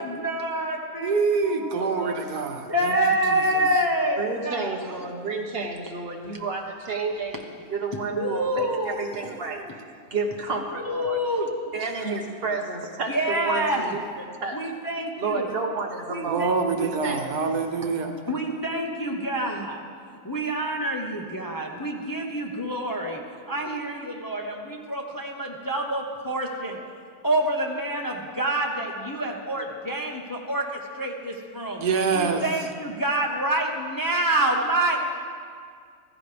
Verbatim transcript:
Glory to God. Bring change, Lord. Bring change, Lord. You are the change agent. You're the one who will make everything right. Give comfort, Lord. Stand in his presence. Touch yes. the ones who need to touch. We thank you. Lord, no one is alone. Glory to God. Hallelujah. We thank you, God. We honor you, God. We give you glory. I hear you, Lord, and we proclaim a double portion over the man of God that you have ordained to orchestrate this room. Yes. We thank you, God, right now. My